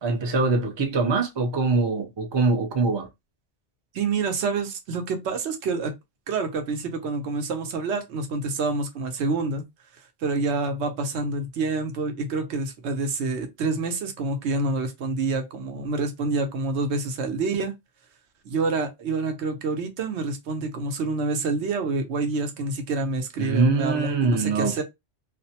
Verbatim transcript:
¿Ha empezado de poquito a más o cómo, o cómo, o cómo va? Sí, mira, ¿sabes? Lo que pasa es que, ah, claro que al principio cuando comenzamos a hablar nos contestábamos como al segundo, pero ya va pasando el tiempo y creo que des- desde tres meses como que ya no me respondía como, me respondía como dos veces al día y ahora, y ahora creo que ahorita me responde como solo una vez al día o, o hay días que ni siquiera me escribe o me habla y no sé Mm, qué no. hacer.